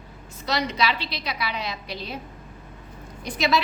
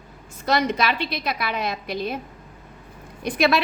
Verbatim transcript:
स्कंद कार्तिकेय का कार्ड है आपके लिए। इसके बारे